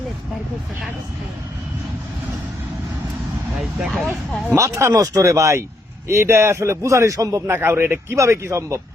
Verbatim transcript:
মাথা নষ্ট রে ভাই, এটা আসলে বোঝানো সম্ভব না কাউরে, এটা কিভাবে কি সম্ভব।